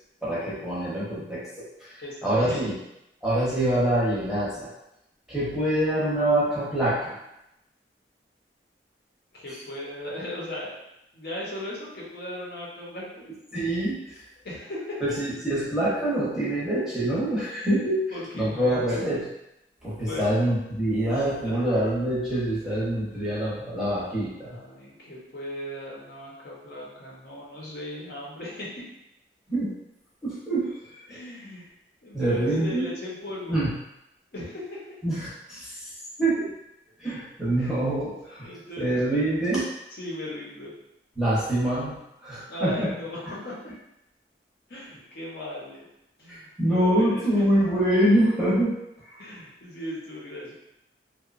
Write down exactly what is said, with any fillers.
para que ponerlo en contexto. Está Ahora bien. sí, ahora sí va la adivinanza. ¿Qué puede dar una vaca flaca? ¿Qué puede dar? O sea, ya es solo eso que puede dar una vaca blanca. Sí, pues si, si es flaca no tiene leche, ¿no? ¿Por qué? No puede dar leche. Porque está Pues, desnutrida, ¿cómo le dan leche si está desnutrida la, la vaquita? ay, ¿qué puede dar una vaca flaca? No, no sé, hambre. ¿Se Debe ser rinde? leche en polvo. No, se Entonces, rinde. sí, me rindo. Lástima. Ay, no, qué mal. No, No, es mentira. muy bueno. Sí, estuvo gracioso.